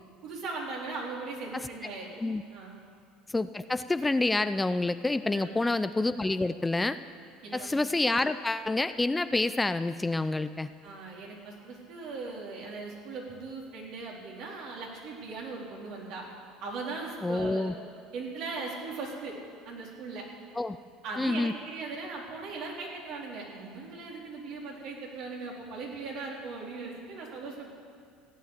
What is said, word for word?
புதுசா வந்தாங்கன்னா, அவங்க கூடயே சேர்ந்து ஃபர்ஸ்ட்டு செட் ஆயிரும். ம். ஆ. சூப்பர். ஃபர்ஸ்ட்டு ஃப்ரெண்ட் யாருங்க உங்களுக்கு? இப்ப நீங்க போன அந்த புது பள்ளிக்கூடத்துல, என்னோட ஃபர்ஸ்ட்டு ஃபர்ஸ்ட்டு யார பாத்தீங்க? என்ன பேச ஆரம்பிச்சீங்க அவங்கள்ட்ட? ஆ எனக்கு ஃபர்ஸ்ட் ஃபர்ஸ்ட்டு அந்த ஸ்கூல்ல புது ஃப்ரெண்டு அப்டின்னா, லக்ஷ்மி பிரியான்னு ஒரு பொண்ணு வந்தா. அவ தான் ஸ்கூ ஓ! டென்த்ல ஸ்கூல் ஃபர்ஸ்ட்டு அந்த ஸ்கூல்ல. ஓ! அது ம்ஹ்ம். எனக்கு தெரியாதுல்ல. நான் போனா எல்லாரும் கை தட்டுறானுங்க. இவனுங்கலாம் எதுக்கு இந்த பிள்ளைய பார்த்து கை தட்டுறானுங்க? அப்ப பழைய பிள்ளையா தான் இருக்கும் அப்டின்னு நெனச்சுட்டு நான் சந்தோஷம்